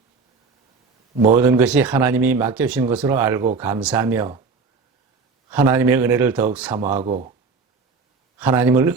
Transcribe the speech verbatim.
모든 것이 하나님이 맡겨주신 것으로 알고 감사하며 하나님의 은혜를 더욱 사모하고 하나님을